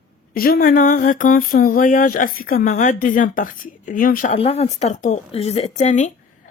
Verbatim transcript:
جو مانوان raconte son voyage à ses camarades deuxième partie. اليوم إن شاء الله غنتطرقوا الجزء الثاني